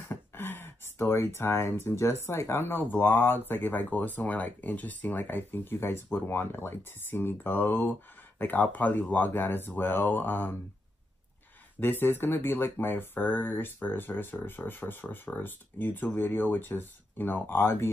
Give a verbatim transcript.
story times and just like, I don't know, vlogs. Like if I go somewhere like interesting, like I think you guys would want to like to see me go, like I'll probably vlog that as well. Um, this is gonna be like my first, first, first, first, first, first, first, first YouTube video, which is, you know, obvious.